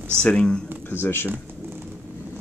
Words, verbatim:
sitting position.